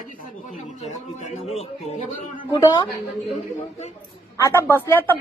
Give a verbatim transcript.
कुठं आता बसल्यात तर